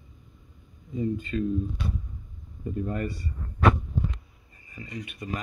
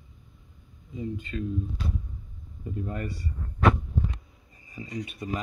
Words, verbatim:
into the device and then into the map.